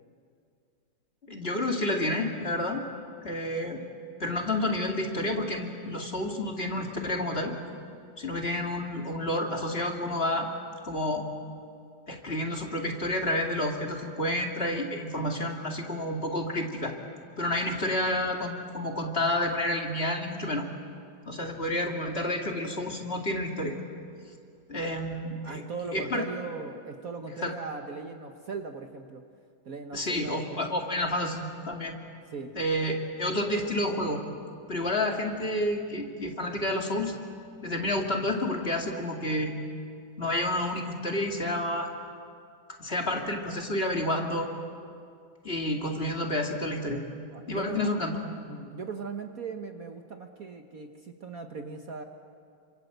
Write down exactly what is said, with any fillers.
Yo creo que sí la tiene, la verdad. Eh, pero no tanto a nivel de historia, porque los Souls no tienen una historia como tal, sino que tienen un, un lore asociado que uno va como escribiendo su propia historia a través de los objetos que encuentra y, e información así como un poco críptica. Pero no hay una historia con- como contada de manera lineal, ni mucho menos. O sea, se podría argumentar de hecho que los Souls no tienen historia. Eh, Ah, es eh, todo lo es par- contrario, es todo lo contrario exacto. a The Legend of Zelda, por ejemplo. The Legend of Sí, o, Zelda, o Final Fantasy también. sí. Eh, es otro estilo de juego. Pero igual a la gente que, que es fanática de los Souls le termina gustando esto porque hace como que no haya una única historia y sea más, sea parte del proceso de ir averiguando y construyendo pedacitos de la historia. Ah, Yo, Igual tiene su persona- encanto. mm, yo personalmente me, me gusta más que, que exista una premisa